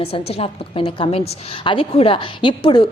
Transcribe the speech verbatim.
సంచలనాత్మకమైన comments, అది కూడా ఇప్పుడు